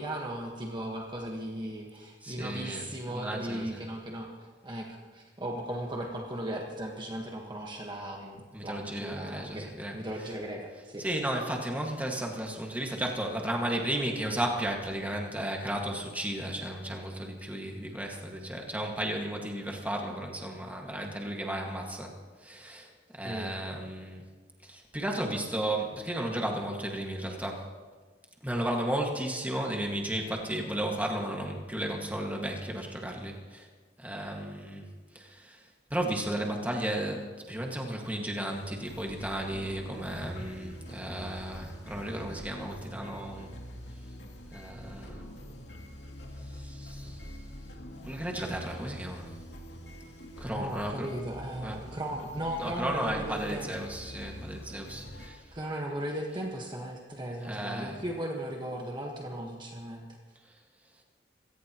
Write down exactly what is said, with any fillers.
piano, tipo qualcosa di, di sì, nuovissimo, di, che no, che no, ecco. O comunque per qualcuno che semplicemente non conosce la mitologia greca. Greca. Mitologia greca sì. sì, no, infatti è molto interessante da questo punto di vista. Certo, la trama dei primi, che io sappia, è praticamente Kratos uccide, cioè non c'è molto di più di, di questo, c'è, c'è un paio di motivi per farlo, però insomma, veramente è lui che va e ammazza. Mm. Ehm, più che altro ho visto, perché io non ho giocato molto ai primi in realtà. Me ne hanno parlato moltissimo dei miei amici, infatti volevo farlo ma non ho più le console vecchie per giocarli. Um, però ho visto delle battaglie, specialmente contro alcuni giganti, tipo i titani, come... Um, uh, non ricordo come si chiama quel titano... Uh, quello che regge la terra, come si chiama? Crono, no? Crono, no, no, Crono è il padre di Zeus, sì, il padre di Zeus. Crono è una corrida del tempo e sta nel tre, eh. Io quello me lo ricordo, l'altro no, sinceramente.